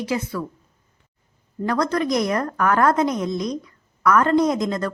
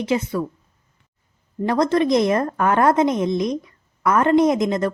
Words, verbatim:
ತೇಜಸ್ಸು. ನವದುರ್ಗೆಯ ಆರಾಧನೆಯಲ್ಲಿ ಆರನೆಯ ದಿನದ